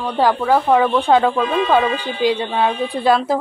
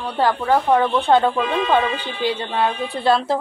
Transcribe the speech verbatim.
মধ্যে আপুরা ঘরে বসে অর্ডার করবেন, ঘরে বসে পেয়ে যাবেন। আর কিছু জানতে